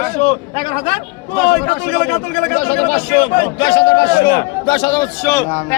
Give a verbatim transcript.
এগারো হাজার দশ হাজার পাঁচশো দশ হাজার পাঁচশো দশ হাজার পাঁচশো